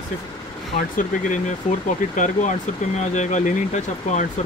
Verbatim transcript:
सिर्फ आठ सौ रुपये की रेंज में। फोर पॉकेट कार्गो आठ सौ रुपये में आ जाएगा। लेनिन टच आपको आठ सौ